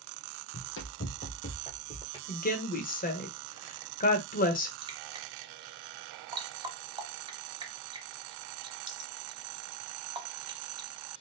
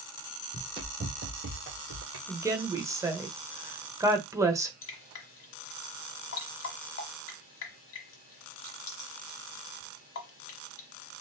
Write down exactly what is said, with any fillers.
Again we say, God bless.